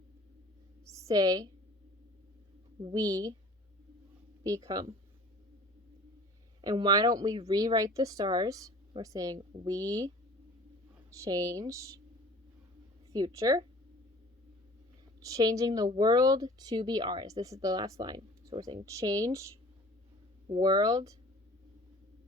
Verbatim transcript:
say, we become. And why don't we rewrite the stars? We're saying we change future, changing the world to be ours. This is the last line. So we're saying change world